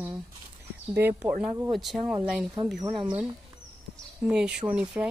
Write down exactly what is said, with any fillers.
बे पर्टनाखौ हरसें online खालाम बिहरनामोन मेश'निफ्राय